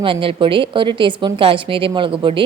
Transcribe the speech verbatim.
മഞ്ഞൾപ്പൊടി, ഒരു ടീസ്പൂൺ കാശ്മീരി മുളക് പൊടി,